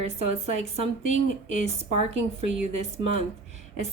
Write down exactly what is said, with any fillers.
So it's like something is sparking for you this month. It's